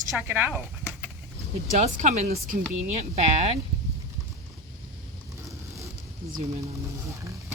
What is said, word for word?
check it out. It does come in this convenient bag. Zoom in on those.